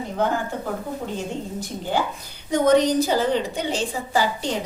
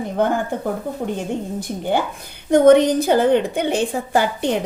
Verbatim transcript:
நிவாரணத்தை கொடுக்கக்கூடியது இஞ்சிங்க. இது ஒரு இன்ச் அளவு எடுத்து லேசாக தட்டி எடு